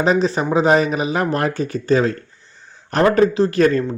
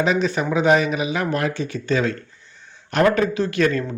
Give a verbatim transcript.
சடங்கு சம்பிரதாயங்கள் எல்லாம் வாழ்க்கைக்கு தேவை. அவற்றை தூக்கி எறிய முடியும்.